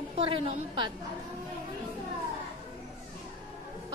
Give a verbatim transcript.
Por empat.